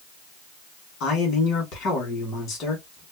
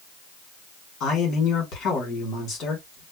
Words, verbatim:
I am in your power, you monster.